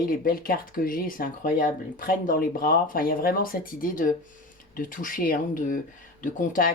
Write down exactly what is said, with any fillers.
Les belles cartes que j'ai, c'est incroyable. Ils prennent dans les bras. Enfin, il y a vraiment cette idée de, de toucher, hein, de, de contact.